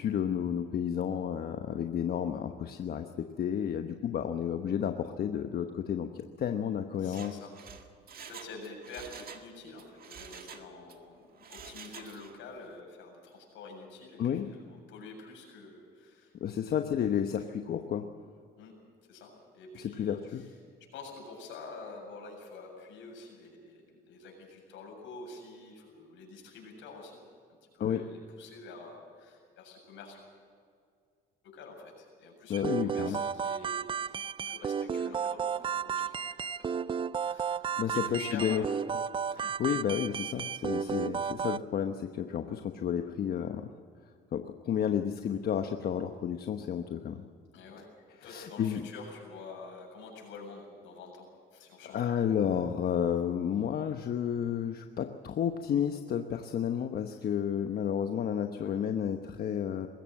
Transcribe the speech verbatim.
tue le, nos, nos paysans euh, avec des normes impossibles à respecter. Et euh, du coup, bah, on est obligé d'importer de, de l'autre côté. Donc il y a tellement d'incohérences. Oui. Polluer plus que... C'est ça, tu sais, les, les circuits courts, quoi. Mmh, c'est ça. Et puis, c'est plus vertueux. Je pense que pour ça, bon, là, il faut appuyer aussi les, les agriculteurs locaux, aussi, les distributeurs aussi. Un petit peu oui. Les pousser vers, vers ce commerce local, en fait. Et en plus, ouais, oui, oui, plus respectueux. Bah, ça peut acheter des... Oui, bah oui, c'est ça. C'est, c'est, c'est ça le problème, c'est que puis en plus, quand tu vois les prix... Euh... Donc, combien les distributeurs achètent leur, leur production, c'est honteux quand même. Et ouais. Toi, dans le futur, tu vois, comment tu vois le monde dans vingt ans si on change? Alors, euh, moi, je ne suis pas trop optimiste personnellement parce que malheureusement, la nature humaine est très... Euh,